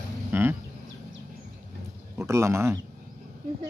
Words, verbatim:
ம் விட்டுடலாமா?